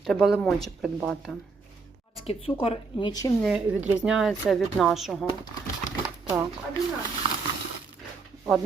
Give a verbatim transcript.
Треба лимончик придбати. Болгарський цукор нічим не відрізняється від нашого. Так.